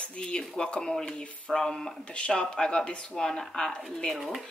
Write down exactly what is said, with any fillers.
the guacamole from the shop. I got this one at Lidl.